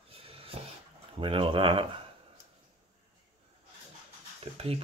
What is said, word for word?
We know that. But people